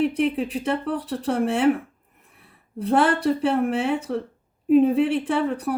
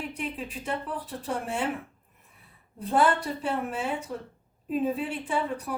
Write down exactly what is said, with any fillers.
que tu t'apportes toi-même va te permettre une véritable transformation.